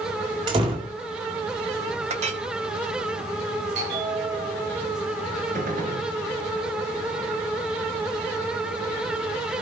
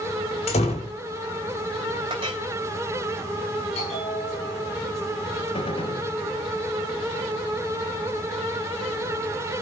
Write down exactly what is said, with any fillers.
(no speech)